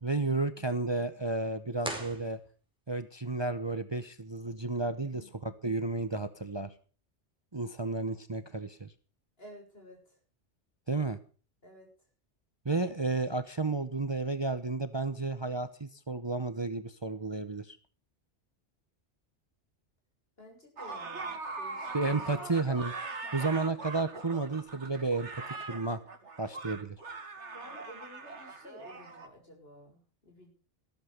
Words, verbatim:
Ve yürürken de e, biraz böyle e, cimler, böyle beş yıldızlı cimler değil de sokakta yürümeyi de hatırlar. İnsanların içine karışır. Evet, evet. Değil mi? Evet. Ve e, akşam olduğunda eve geldiğinde bence hayatı hiç sorgulamadığı gibi sorgulayabilir. Bence de ya. Bir Değişik. empati, hani bu zamana kadar kurmadıysa bile bir empati kurma başlayabilir. Yani olumlu bir şey olur mu acaba? Ne bileyim.